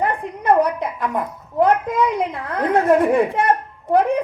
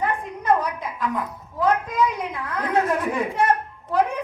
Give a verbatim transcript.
சின்ன ஓட்டை. ஆமா, ஓட்டையே இல்லைன்னா என்னது கொடிய